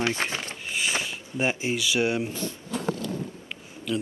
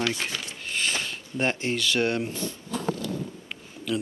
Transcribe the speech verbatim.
Like that is um,